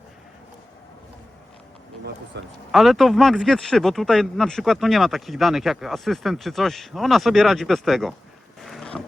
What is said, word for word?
Nie ma tu sensu. Ale to w Max G trzy, bo tutaj na przykład no nie ma takich danych jak asystent czy coś. Ona sobie radzi bez tego.